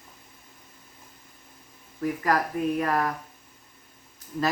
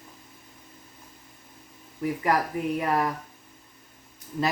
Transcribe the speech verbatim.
We've got the uh,